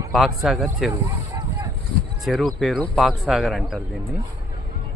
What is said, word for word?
పాక్సాగర్ చెరువు చెరువు పేరు పాక్సాగర్ అంటారు దీన్ని.